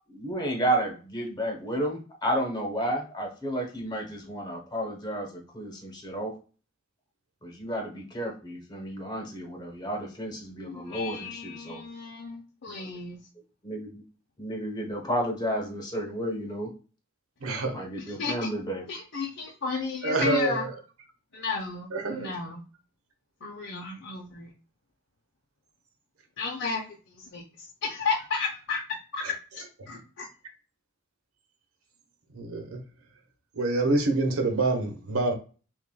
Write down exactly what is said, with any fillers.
You ain't gotta get back with him. I don't know why. I feel like he might just want to apologize or clear some shit off. But you got to be careful. You feel me? You auntie or whatever. Y'all defenses be a little lower and shit. So, please, nigga, nigga get to apologize in a certain way. You know, might get your family back. He's funny as hell. No, no, for real. I'm over it. Don't laugh at these niggas. Yeah. Well, at least you get to the bottom, bottom